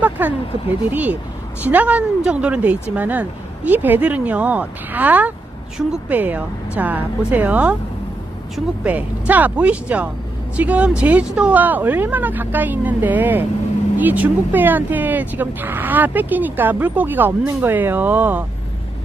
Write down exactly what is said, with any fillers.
빡빡한 그 배들이 지나가는 정도는 돼 있지만은 이 배들은요 다 중국 배예요. 자 보세요, 중국 배. 자 보이시죠? 지금 제주도와 얼마나 가까이 있는데 이 중국 배한테 지금 다 뺏기니까 물고기가 없는 거예요.